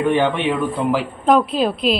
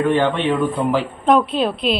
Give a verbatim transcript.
ఏడు యాభై ఏడు తొంభై. Okay okay.